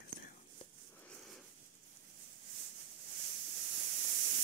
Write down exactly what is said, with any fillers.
(no speech)